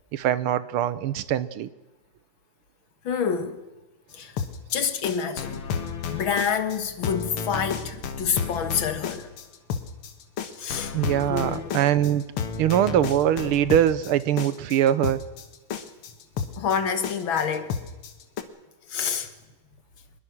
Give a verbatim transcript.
if I'm not wrong, instantly. Just imagine. Brands would fight to sponsor her. Yeah, and you know, the world leaders, I think, would fear her. Honestly valid.